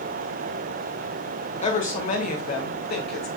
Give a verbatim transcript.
ever so many of them think it's